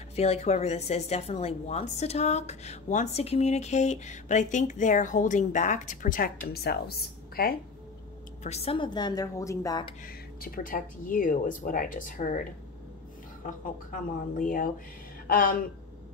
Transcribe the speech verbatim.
I feel like whoever this is definitely wants to talk, wants to communicate, but I think they're holding back to protect themselves, okay? For some of them, they're holding back to protect you, is what I just heard. Oh, come on, Leo. Um,